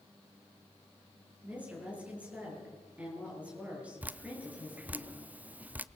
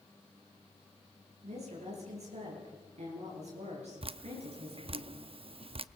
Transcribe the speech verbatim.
Mister Ruskin spoke, and what was worse, printed his opinion.